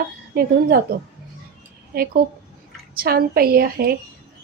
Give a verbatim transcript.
निघून जातो. हे खूप छान पेय आहे.